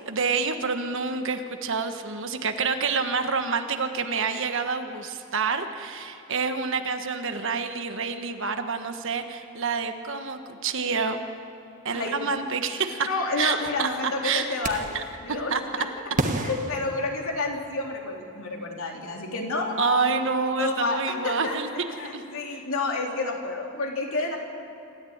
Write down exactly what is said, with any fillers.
de ellos, pero nunca he escuchado su música. Creo que lo más romántico que me ha llegado a gustar es una canción de Riley, Riley Barba, no sé, la de Como cuchillo en la mantequilla. No, no, mira, no me toques este bar. Te lo juro que esa canción me recuerda, me recuerda a alguien, así que no. Ay, no, está muy mal. Sí, no, es que no puedo, porque es que